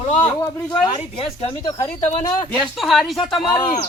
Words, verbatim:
મારી ભેંસ ગમી તો ખરી તમને? ભેંસ તો હારી છે તમારી.